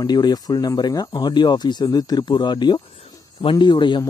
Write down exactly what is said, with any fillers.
வண்டியுடைய full நம்பருங்க. Audio office வந்து Tiruppur audio. வண்டியுடைய